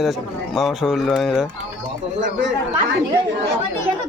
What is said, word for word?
মামা শরীর